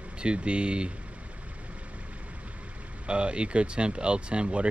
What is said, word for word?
to the uh, EcoTemp L ten water